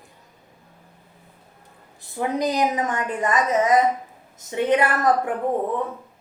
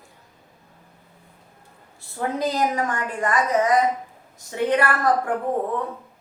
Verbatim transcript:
ಸೊನ್ನೆಯನ್ನು ಮಾಡಿದಾಗ ಶ್ರೀರಾಮ ಪ್ರಭು